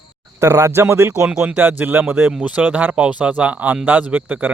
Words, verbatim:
तर राज्यामधील कोणकोणत्या जिल्ह्यामध्ये मुसळधार पावसाचा अंदाज व्यक्त करण्यात